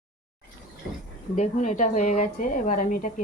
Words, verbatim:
দেখুন এটা হয়ে গেছে, এবার আমি এটা